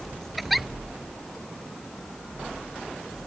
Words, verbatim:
(no speech)